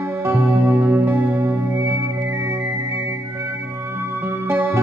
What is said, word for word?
(no speech)